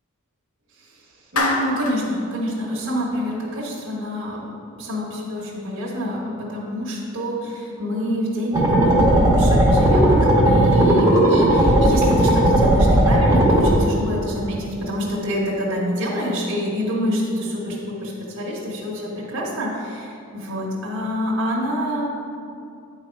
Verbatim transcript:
Ну, конечно, конечно, сама проверка качества, она сама по себе очень полезна, потому что мы в день обрабатываем сотни заявок, и и и если ты что-то делаешь неправильно, то очень тяжело это заметить, потому что ты это годами делаешь и и думаешь, что ты супер-пупер специалист, и всё у тебя прекрасно. Вот, а а она